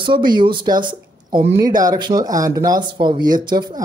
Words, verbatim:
also be used as omnidirectional antennas for V H F